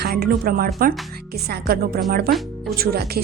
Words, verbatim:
ખાંડનું પ્રમાણ પણ કે સાકરનું પ્રમાણ પણ ઓછું રાખીશું.